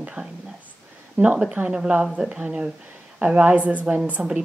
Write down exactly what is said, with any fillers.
kindness. Not the kind of love that kind of arises when somebody